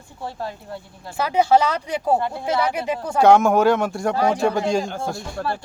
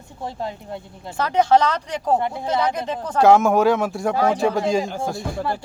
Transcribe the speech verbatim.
ਅਸੀਂ ਕੋਈ ਪਾਰਟੀ ਬਾਜੀ ਨਹੀਂ ਕਰਦੇ। ਸਾਡੇ ਹਾਲਾਤ ਦੇਖੋ, ਉੱਤੇ ਜਾ ਕੇ ਦੇਖੋ, ਕੰਮ ਹੋ ਰਿਹਾ। ਮੰਤਰੀ ਸਾਹਿਬ ਪਹੁੰਚੇ ਵਧੀਆ ਜੀ।